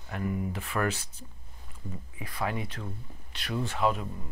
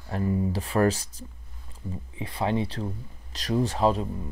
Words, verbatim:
And the first, if I need to choose how to